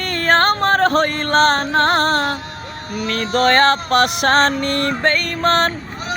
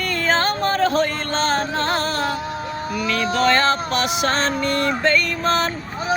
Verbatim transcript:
আমার হইলা না নিদয়া পাশানি বেঈমান